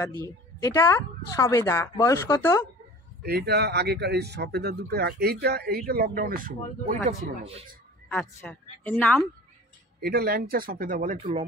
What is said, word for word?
দিয়ে। এটা সবেদা, বয়স কত? এইটা আগেকার এই সবেদা দুটো, এইটা এইটা লকডাউনের সময়, ওইটা পুরনো গাছ। আচ্ছা, এর নাম? এটা ল্যাংচা সবেদা বলে, একটু